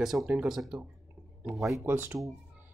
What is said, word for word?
कैसे ऑब्टेन कर सकते हो, y इक्वल्स टू